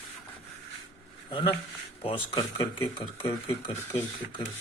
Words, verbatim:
है ना, पॉज कर करके कर करके कर करके कर